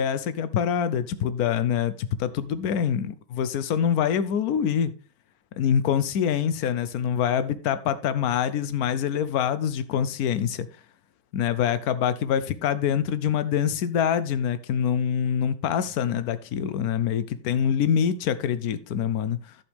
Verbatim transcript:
Essa que é a parada, tipo, da, né? Tipo, tá tudo bem. Você só não vai evoluir em consciência, né? Você não vai habitar patamares mais elevados de consciência, né? Vai acabar que vai ficar dentro de uma densidade, né? Que não, não passa, né? Daquilo, né? Meio que tem um limite, acredito, né, mano?